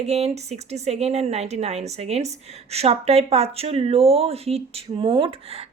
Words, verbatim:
second, sixty second and ninety nine seconds সবটাই পাচ্ছ লো hit mode